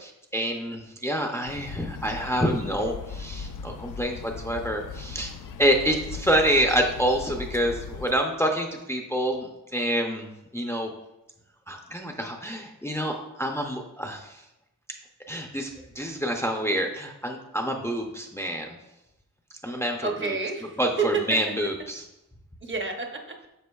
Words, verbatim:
and yeah, I I have no no complaints whatsoever. It, it's funny at also because when I'm talking to people, um, you know, kind of like a, ho- you know, I'm a mo- uh, this this is gonna sound weird. I'm I'm a boobs man. I'm a man for boobs, Okay. but but for man boobs. Yeah.